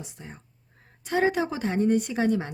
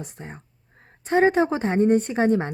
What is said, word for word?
차를 타고 다니는 시간이 많았어요.